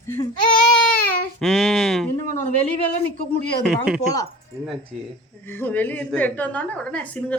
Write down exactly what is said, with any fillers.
என்ன பண்ணணும், வெளியவே நிக்க முடியாது. வாங்க போலாம். என்னாச்சு? வெளிய இருந்து எட்டு வந்தானே உடனே சினுங்க